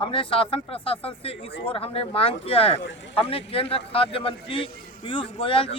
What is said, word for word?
हमने शासन प्रशासन से इस ओर हमने मांग किया है। हमने केंद्र खाद्य मंत्री पीयूष गोयल जी